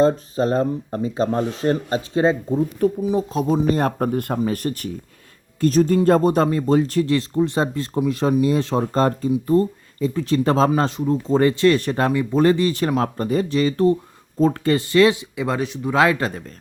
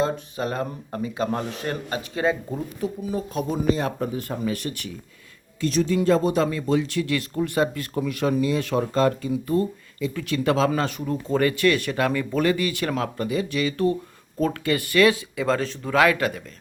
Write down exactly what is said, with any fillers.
সালাম, আমি কামাল হোসেন। আজকের এক গুরুত্বপূর্ণ খবর নিয়ে আপনাদের সামনে এসেছি। কিছুদিন যাবৎ আমি বলছি যে স্কুল সার্ভিস কমিশন নিয়ে সরকার কিন্তু একটু চিন্তাভাবনা শুরু করেছে। সেটা আমি বলে দিয়েছিলাম আপনাদের, যেহেতু কোর্ট কেস শেষ, এবারে শুধু রায়টা দেবে।